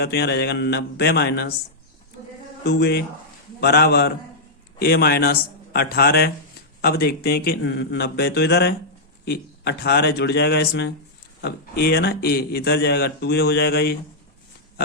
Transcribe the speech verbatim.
तो यहाँ रह जाएगा नब्बे माइनस टू ए बराबर ए माइनस अठारह। अब देखते हैं कि नब्बे तो इधर है, अठारह जुड़ जाएगा इसमें। अब ए है ना, ए इधर जाएगा, टू ए हो जाएगा ये।